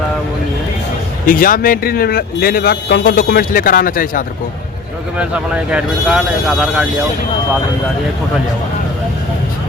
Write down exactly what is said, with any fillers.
वो नहीं है। एग्जाम में एंट्री लेने वक्त कौन कौन डॉक्यूमेंट्स लेकर आना चाहिए छात्र को? डॉक्यूमेंट्स अपना एक एडमिट कार्ड, एक आधार कार्ड लिया हो, बाद में एक फोटो लिया हुआ।